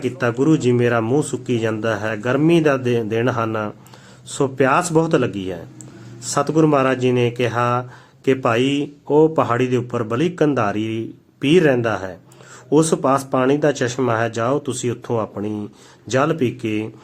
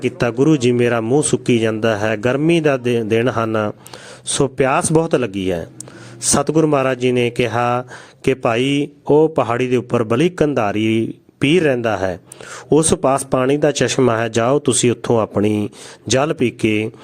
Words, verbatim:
ਕੀਤਾ ਗੁਰੂ ਜੀ ਮੇਰਾ ਮੂੰਹ ਸੁੱਕੀ ਜਾਂਦਾ ਹੈ, ਗਰਮੀ ਦਾ ਦਿਨ ਹਨ ਸੋ ਪਿਆਸ ਬਹੁਤ ਲੱਗੀ ਹੈ। ਸਤਿਗੁਰੂ ਮਹਾਰਾਜ ਜੀ ਨੇ ਕਿਹਾ ਕਿ ਭਾਈ ਉਹ ਪਹਾੜੀ ਦੇ ਉੱਪਰ ਬਲੀ ਕੰਧਾਰੀ ਪੀਰ ਰਹਿੰਦਾ ਹੈ, ਉਸ ਪਾਸ ਪਾਣੀ ਦਾ ਚਸ਼ਮਾ ਹੈ, ਜਾਓ ਤੁਸੀਂ ਉੱਥੋਂ ਆਪਣੀ ਜਲ ਪੀ ਕੇ